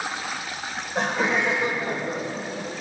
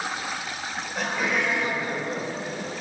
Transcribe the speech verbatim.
(no speech)